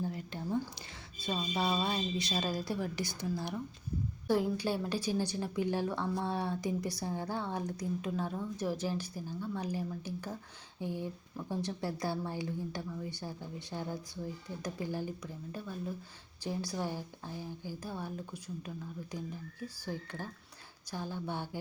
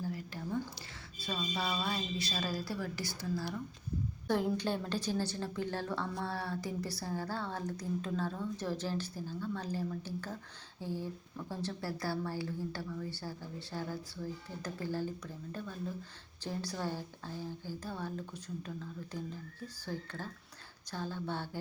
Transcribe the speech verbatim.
పెట్టాము. సో బావ అండ్ విశారద్ అయితే వడ్డిస్తున్నారు. సో ఇంట్లో ఏమంటే చిన్న చిన్న పిల్లలు అమ్మ తినిపిస్తాం కదా, వాళ్ళు తింటున్నారు జెంట్స్ తిన్నాక. మళ్ళీ ఏమంటే ఇంకా ఈ కొంచెం పెద్ద అమ్మాయిలు ఇంతమా విశాఖ విశారద్ సో పెద్ద పిల్లలు ఇప్పుడు ఏమంటే వాళ్ళు జెంట్స్ అయ్యాకైతే వాళ్ళు కూర్చుంటున్నారు తినడానికి. సో ఇక్కడ చాలా బాగా